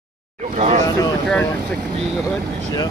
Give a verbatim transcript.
Supercharger, stick the key in the hood. Yeah.